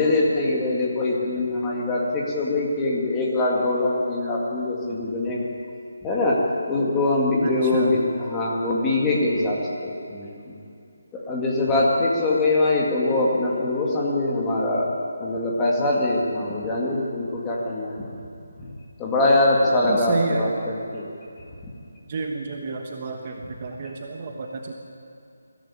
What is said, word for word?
दे देते हैं कि देखो इतने में हमारी बात फिक्स हो गई कि एक, एक लाख दो लाख तीन लाख में जैसे भी बनेगा, है ना, उनको हम वो अच्छा। भी, हाँ वो बीघे के हिसाब से करते हैं। तो अब जैसे बात फिक्स हो गई हमारी तो वो अपना फिर वो समझे हमारा मतलब पैसा दे अपना, वो जाने उनको क्या करना है। तो बड़ा यार अच्छा हाँ लगा सही आपसे है। बात करके। जी मुझे भी आपसे बात करके काफ़ी अच्छा लगा और पता चला